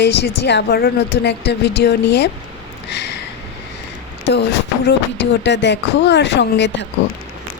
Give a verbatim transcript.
এসেছি আবারও নতুন একটা ভিডিও নিয়ে। তো পুরো ভিডিওটা দেখো আর সঙ্গে থাকো।